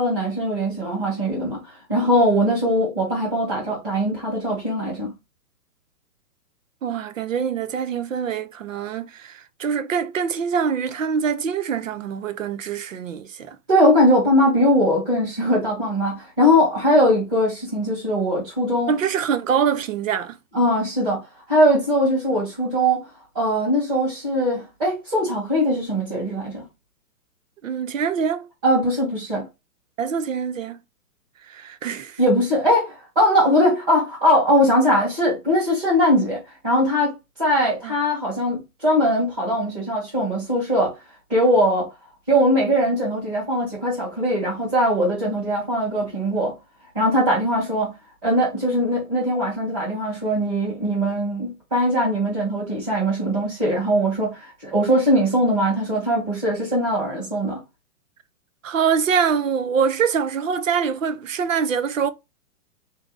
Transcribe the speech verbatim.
男生有点喜欢华晨宇的嘛，然后我那时候我爸还帮我打照打印他的照片来着。哇，感觉你的家庭氛围可能就是更更倾向于他们在精神上可能会更支持你一些。对，我感觉我爸妈比我更适合当爸妈。然后还有一个事情就是我初中，这是很高的评价。啊、是的，还有一次我就是我初中，呃，那时候是，哎，送巧克力的是什么节日来着？嗯，情人节，呃，不是不是，白色情人节。也不是，哎，哦，那不对，哦哦哦，我想起来是那是圣诞节，然后他在他好像专门跑到我们学校去我们宿舍，给我给我们每个人枕头底下放了几块巧克力，然后在我的枕头底下放了个苹果，然后他打电话说，呃，那就是那那天晚上就打电话说你你们翻一下你们枕头底下有没有什么东西，然后我说我说是你送的吗？他说他说不是，是圣诞老人送的。好羡慕！我是小时候家里会圣诞节的时候